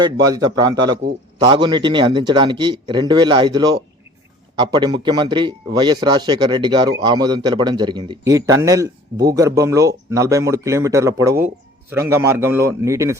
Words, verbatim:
Flood బాధిత ప్రాంతాలకు తాగునీటిని అందించడానికి రెండు వేల ఐదులో అప్పటి ముఖ్యమంత్రి వైఎస్ రాజశేఖర రెడ్డి గారు ఆమోదం తెలపడం జరిగింది. ఈ టన్నెల్ భూగర్భంలో నలభై మూడు కిలోమీటర్ల పొడవు, సొరంగ మార్గంలో నీటిని